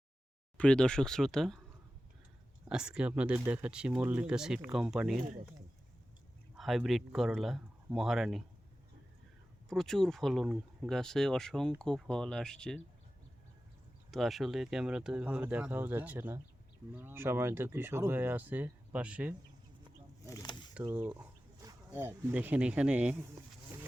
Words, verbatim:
প্রিয় দর্শক শ্রোতা, আজকে আপনাদের দেখাচ্ছি মল্লিকা সিড কোম্পানির হাইব্রিড করলা মহারানী। প্রচুর ফলন, গাছে অসংখ্য ফল আসছে। তো আসলে ক্যামেরাতে ওইভাবে দেখাও যাচ্ছে না। সম্মানিত কৃষক ভাই আছে পাশে, তো দেখেন এখানে